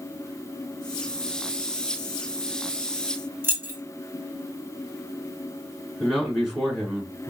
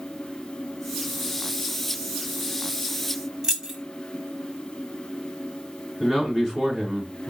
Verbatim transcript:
The mountain before him